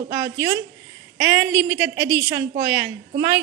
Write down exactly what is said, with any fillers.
out yun. And limited edition po yan. Kung